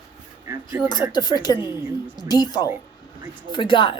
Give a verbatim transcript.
He looks like the freaking default. Forgot